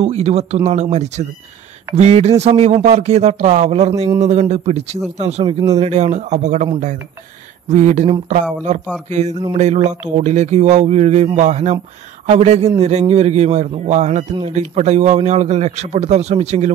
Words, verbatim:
ഇരുപത്തൊന്നാണ് മരിച്ചത്. വീടിന് സമീപം പാർക്ക് ചെയ്ത ട്രാവലർ നീങ്ങുന്നത് കണ്ട് പിടിച്ചു നിർത്താൻ ശ്രമിക്കുന്നതിനിടെയാണ് അപകടമുണ്ടായത്. വീടിനും ട്രാവലർ പാർക്ക് ചെയ്തതിനുമിടയിലുള്ള തോടിലേക്ക് യുവാവ് വീഴുകയും വാഹനം അവിടേക്ക് നിരങ്ങി വരികയുമായിരുന്നു. വാഹനത്തിനിടയിൽപ്പെട്ട യുവാവിനെ ആളുകൾ രക്ഷപ്പെടുത്താൻ ശ്രമിച്ചെങ്കിലും